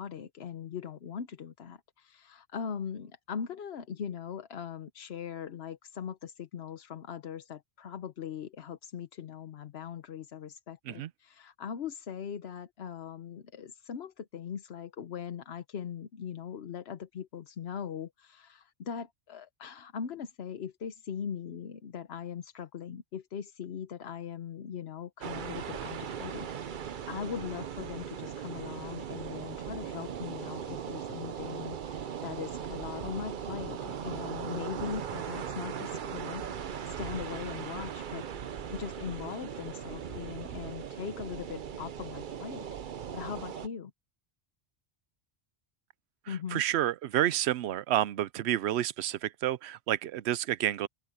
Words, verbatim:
chaotic and you don't want to do that. Um, I'm gonna, you know, um, share like some of the signals from others that probably helps me to know my boundaries are respected. Hmm. I will say that um, uh, some of the things like when I can, you know, let other people's know that uh, I'm going to say if they see me that I am struggling, if they see that I am, you know, currently depressed, I would love for them to just come along and then try to help me out if there's anything that is a lot on my plate. And maybe uh, it's not just, you know, stand away and watch, but to just involve themselves in and take a little bit off of my plate. Uh, How about you? For Mm-hmm. sure, very similar. Um, but to be really specific though, like uh, this again goes